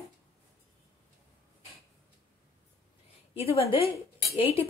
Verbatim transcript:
இது வந்து எயிட்டி